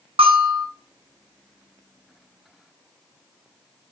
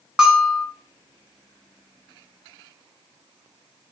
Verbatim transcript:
(no speech)